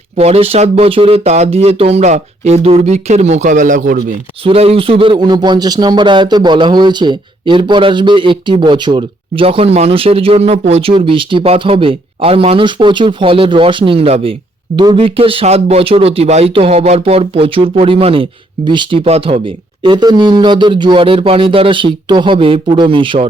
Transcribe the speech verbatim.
পরের সাত বছরে তা দিয়ে তোমরা এ দুর্ভিক্ষের মোকাবেলা করবে। সূরা ইউসুফের উনপঞ্চাশ নম্বর আয়াতে বলা হয়েছে, এরপর আসবে একটি বছর যখন মানুষের জন্য প্রচুর বৃষ্টিপাত হবে আর মানুষ প্রচুর ফলের রস নিংড়াবে। দুর্ভিক্ষের সাত বছর অতিবাহিত হবার পর প্রচুর পরিমাণে বৃষ্টিপাত হবে। এতে নীল নদের জোয়ারের পানি দ্বারা সিক্ত হবে পুরো মিশর।